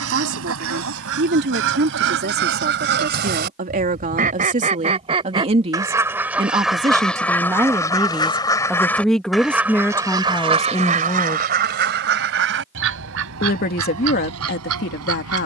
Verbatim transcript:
possible for him even to attempt to possess himself of Castile, of Aragon, of Sicily, of the Indies, in opposition to the united navies of the three greatest maritime powers in the world. The liberties of Europe at the feet of that power.